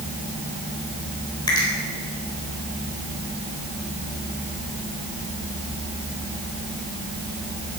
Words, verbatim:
(no speech)